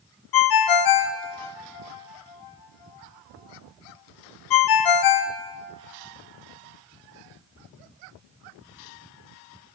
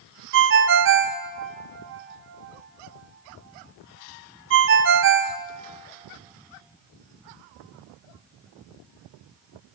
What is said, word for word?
(no speech)